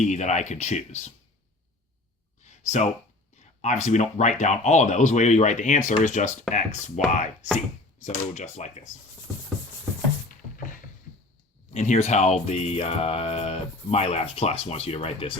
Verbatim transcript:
that I could choose. So obviously we don't write down all of those. The way we write the answer is just X, Y, C. So just like this. And here's how the uh, MyLabs Plus wants you to write this.